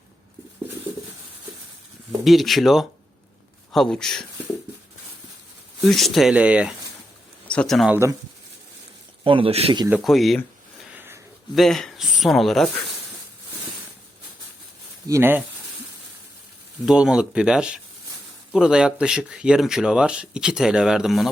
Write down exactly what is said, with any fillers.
bir kilo havuç üç T L'ye satın aldım. Onu da şu şekilde koyayım. Ve son olarak yine dolmalık biber. Burada yaklaşık yarım kilo var. iki T L verdim buna.